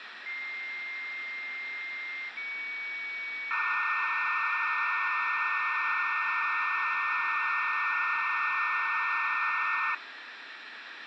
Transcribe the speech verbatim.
(no speech)